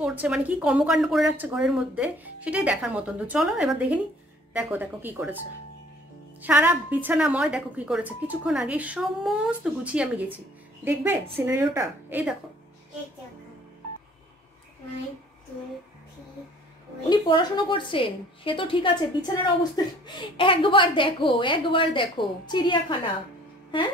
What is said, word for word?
করছে, মানে কি কর্মকাণ্ড করে রাখছে ঘরের মধ্যে, সেটাই দেখার মতন। তো চলো এবার দেখে নি। দেখো দেখো কি করেছে, সারা বিছানাময় দেখো কি করেছে। কিছুক্ষণ আগে সমস্ত গুছিয়ে আমি গেছি, দেখবে সিনারিওটা। এই দেখো উনি পড়াশোনা করছেন, সে তো ঠিক আছে, বিছানার অবস্থা একবার দেখো, একবার দেখো, চিড়িয়াখানা। হ্যাঁ